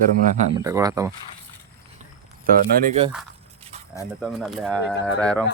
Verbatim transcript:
Karena nak minta kulah tahu. Tono ni ke? Anda tahu mana le rarong.